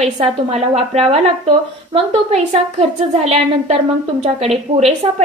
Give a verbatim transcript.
पैसा तुम्हाला वापरावा लागतो. मग तो पैसा खर्च झाल्यानंतर मग तुमच्याकडे पुरेसा